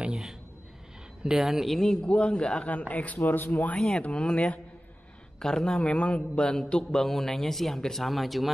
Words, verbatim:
Dan ini gua nggak akan explore semuanya ya teman-teman ya, karena memang bentuk bangunannya sih hampir sama, cuma